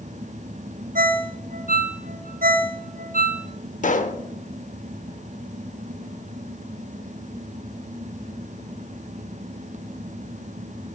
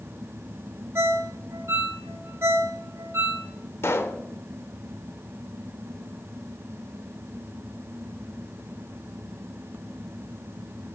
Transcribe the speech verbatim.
(no speech)